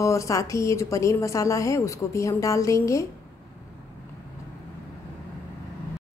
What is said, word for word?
और साथ ही ये जो पनीर मसाला है उसको भी हम डाल देंगे।